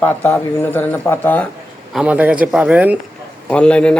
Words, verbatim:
পাতা, বিভিন্ন ধরনের পাতা আমাদের কাছে পাবেন। অনলাইনে